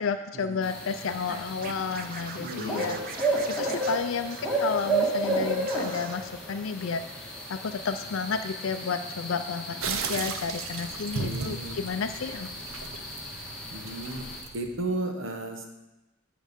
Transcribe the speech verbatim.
Ya waktu coba tes yang awal-awal, nah jadi ya itu sih paling ya mungkin kalau misalnya dari Mas ada masukan nih biar aku tetap semangat gitu ya buat coba ngelamar kerja, cari sana sini itu gimana sih? Mhm. Itu, eee, s